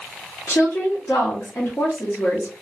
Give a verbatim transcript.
Children, dogs, and horses were his